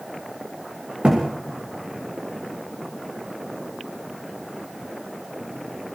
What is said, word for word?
(no speech)